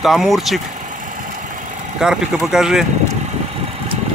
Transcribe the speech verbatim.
Амурчик. Карпика покажи.